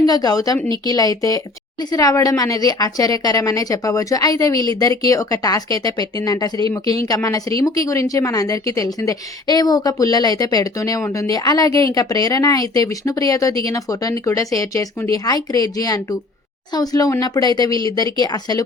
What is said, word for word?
ఇంకా గౌతమ్ నిఖిల్ అయితే కలిసి రావడం అనేది ఆశ్చర్యకరమనే చెప్పవచ్చు. అయితే వీళ్ళిద్దరికి ఒక టాస్క్ అయితే పెట్టిందంట శ్రీముఖి. ఇంకా మన శ్రీముఖి గురించి మన అందరికీ తెలిసిందే, ఏవో ఒక పుల్లలు అయితే పెడుతూనే ఉంటుంది. అలాగే ఇంకా ప్రేరణ అయితే విష్ణుప్రియతో దిగిన ఫోటోని కూడా షేర్ చేసుకుంది హాయ్ క్రేజీ అంటూ. హౌస్ లో ఉన్నప్పుడు అయితే వీళ్ళిద్దరికి అసలు